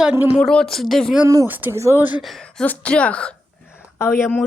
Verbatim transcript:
В останньому році дев'яностих застряг, але я можу